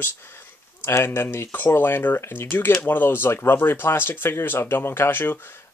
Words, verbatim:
and then the Corlander, and you do get one of those like rubbery plastic figures of Domon Kasshu.